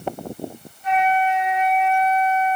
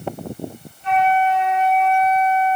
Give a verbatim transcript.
(no speech)